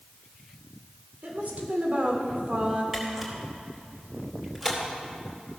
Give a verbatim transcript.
It must have been about five,